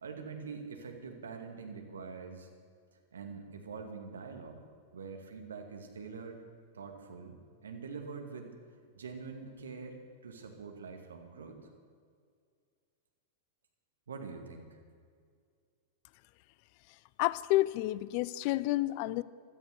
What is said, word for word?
Ultimately, effective parenting requires an evolving dialogue where feedback is tailored, thoughtful, and delivered with genuine care to support lifelong growth. What do you think? Absolutely, because children understand